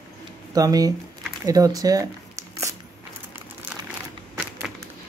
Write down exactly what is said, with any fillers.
তো আমি এটা হচ্ছে